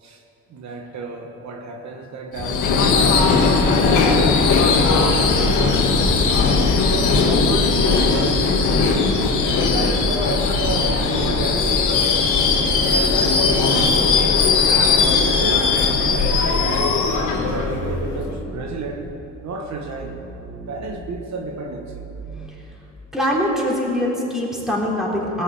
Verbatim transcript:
that uh, what happens that as the life uh, what happens uh, as the economy changes or society becomes resilient, not fragile, balance beats the dependency. Climate resilience keeps coming up in